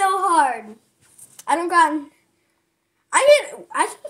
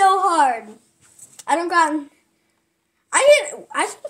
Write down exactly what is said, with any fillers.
So hard. I don't got. I get. I.